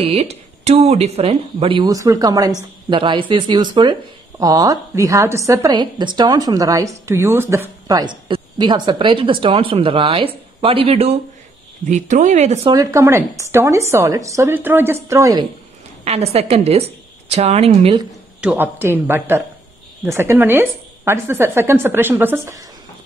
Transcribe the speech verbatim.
create two different but useful components. The rice is useful, or we have to separate the stones from the rice to use the rice. We have separated the stones from the rice. What do we do? We throw away the solid component. Stone is solid, so we'll throw just throw away. And the second is churning milk to obtain butter. The second one is, what is the second separation process?